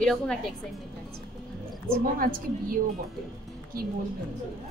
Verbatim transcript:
এরকম একটা এক্সাইটমেন্ট আছে এবং আজকে বিয়েও বটে, কি বলবেন?